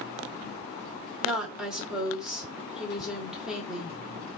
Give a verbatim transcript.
Not, I suppose, he resumed faintly.